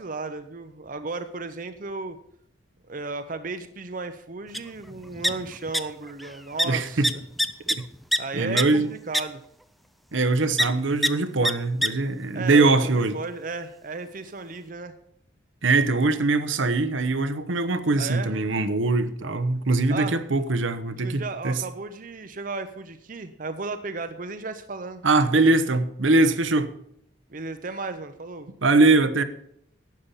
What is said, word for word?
vacilada, viu? Agora, por exemplo, eu, eu acabei de pedir um iFood e um lanchão, hambúrguer. Nossa. Aí é, é complicado. É, hoje é sábado, hoje, hoje pode, né? Hoje é day off hoje. Pode, é, é refeição livre, né? É, então hoje também eu vou sair, aí hoje eu vou comer alguma coisa assim É. também, um hambúrguer e tal. Inclusive daqui a Ah, pouco já, vou ter eu que... já, ó, des- acabou de chegar o iFood aqui, aí eu vou lá pegar, depois a gente vai se falando. Ah, beleza então. Beleza, fechou. Beleza, até mais, mano. Falou. Valeu, até.